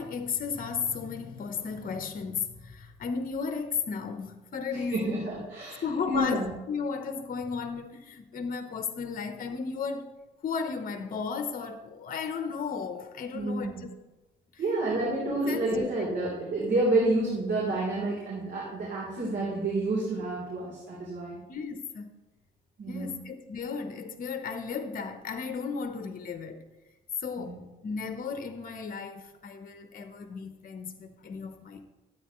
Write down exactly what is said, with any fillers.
Ex has asked so many personal questions. I mean, you are ex now for a reason. So I'm Yeah. asking you what is going on in my personal life. I mean, you are who are you, my boss or I don't know. I don't know. It just Mm. Yeah, like I told, like I sense. said, uh, they they are very used to the dynamic and uh, the access that they used to have to us. That is why. Yes, yes, Yeah. it's weird. It's weird. I lived that and I don't want to relive it. So never in my life I will ever be friends with any of my